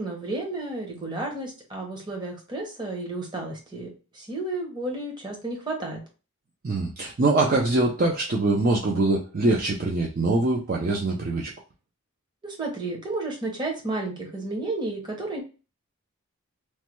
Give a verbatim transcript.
На время, регулярность, а в условиях стресса или усталости силы воли часто не хватает. М. Ну, а как сделать так, чтобы мозгу было легче принять новую полезную привычку? Ну смотри, ты можешь начать с маленьких изменений, которые